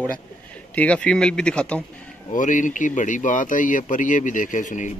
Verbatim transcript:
ठीक है, फीमेल भी दिखाता हूँ। और इनकी बड़ी बात है ये परिये भी देखे सुनील